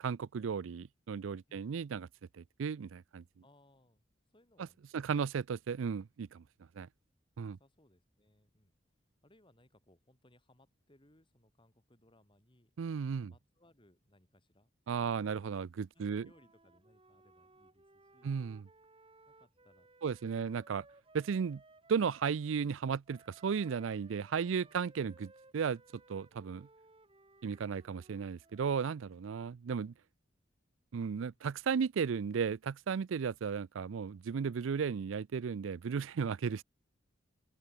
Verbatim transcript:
韓国料理の料理店になんか連れて行くみたいな感じ。ああ、そういうのあ、はそそれ可能性として、うん、いいかもしれません。うん。良さそうですね。うん。あるいは何かこう、ほんとにハマってるその韓国ドラマにうんうん。まつわる何かしら、ああ、なるほど、グッ韓国ズ。料理とかで何かあればいいですし、うん。なかったらそうですね、なんか別にどの俳優にハマってるとかそういうんじゃないんで、俳優関係のグッズではちょっと多分響かないかもしれないですけど、なんだろうな、でも、うん、なたくさん見てるんで、たくさん見てるやつはなんかもう自分でブルーレイに焼いてるんで、ブルーレイをあげるし